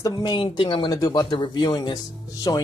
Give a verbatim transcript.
The main thing I'm going to do about the reviewing is showing